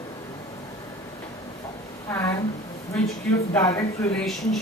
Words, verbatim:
and which give direct relationship